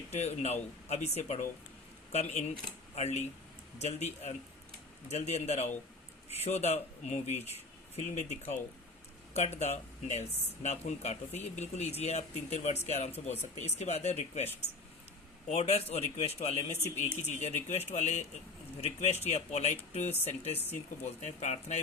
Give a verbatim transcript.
Now, अब इसे पढ़ो। कम इन अर्ली, जल्दी जल्दी अंदर आओ। शो द मूवीज, फिल्म में दिखाओ। कट द नेल्स, नाखून काटो। तो ये बिल्कुल ईजी है, आप तीन तीन वर्ड्स के आराम से बोल सकते हैं। इसके बाद है रिक्वेस्ट। ऑर्डर्स और रिक्वेस्ट वाले में सिर्फ एक ही चीज़ है। रिक्वेस्ट वाले रिक्वेस्ट या पोलाइट सेंटेंस जिनको बोलते हैं, प्रार्थना